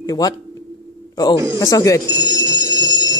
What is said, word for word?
Wait, what? Uh oh, that's not good.